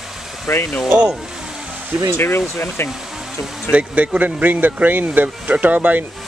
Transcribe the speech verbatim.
the crane or oh, you mean materials or anything? To, to they, they couldn't bring the crane, the turbine